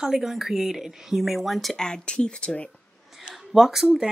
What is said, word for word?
polygon created, you may want to add teeth to it. Voxel then